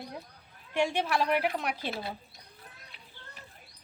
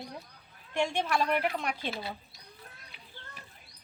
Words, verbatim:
তেল দিয়ে ভালো করে এটা মাখিয়ে নেবো।